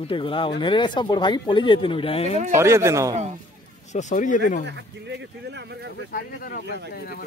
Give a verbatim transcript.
गुटे गला ओनेरे सब बड़ भागी पली जेते न सरी जेते न सरी जेते न